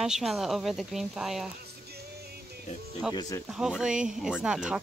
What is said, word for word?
Marshmallow over the green fire. It, it Hope, gives it hopefully more, more it's not toxic.